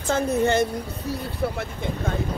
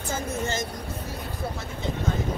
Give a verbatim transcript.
Standing here, see if somebody can carry them.